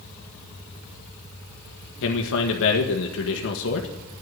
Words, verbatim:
Can we find a better than the traditional sort?